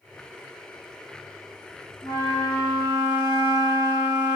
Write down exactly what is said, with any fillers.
(no speech)